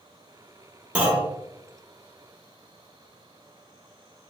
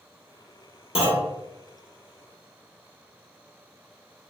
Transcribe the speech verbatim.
(no speech)